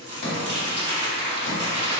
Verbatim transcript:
(no speech)